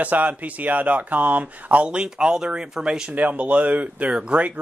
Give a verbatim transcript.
S I and P C I dot com. I'll link all their information down below. They're a great group.